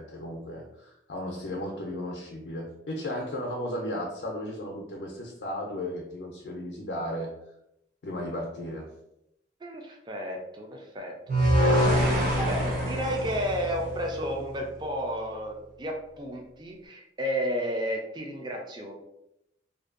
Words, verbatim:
comunque ha uno stile molto riconoscibile. E c'è anche una famosa piazza dove ci sono tutte queste statue che ti consiglio di visitare prima di partire. Perfetto, perfetto. Bene, direi che ho preso un bel po' di appunti e ti ringrazio.